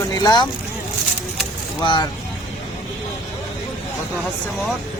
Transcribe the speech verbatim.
নিলাম আর কত হচ্ছে মোট